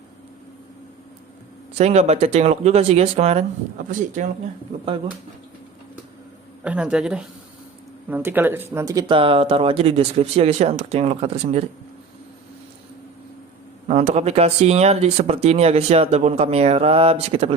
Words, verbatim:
Saya nggak baca cenglok juga sih guys kemarin. Apa sih cengloknya? Lupa gue. Eh nanti aja deh. Nanti kali nanti kita taruh aja di deskripsi ya guys ya untuk cenglok tersendiri. Nah untuk aplikasinya di seperti ini ya guys ya. Ada pun kamera bisa kita